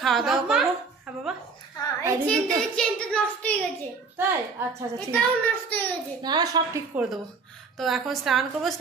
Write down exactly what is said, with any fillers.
খাওয়া দাওয়া করবো। হ্যাঁ বাবা তাই, আচ্ছা আচ্ছা ঠিক আছে, না সব ঠিক করে দেবো। তো এখন স্নান করবো।